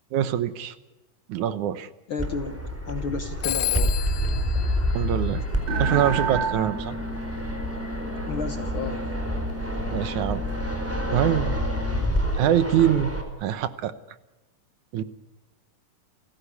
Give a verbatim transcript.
يا صديقي، إيه الأخبار؟ ايه دود، الحمد لله. ست الأخبار. الحمد لله. عارف إن أنا بشجع توتنهام صح؟ للأسف اه. ماشي يا عم. المهم، هاري كين هيحقق